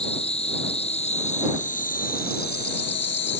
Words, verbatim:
(no speech)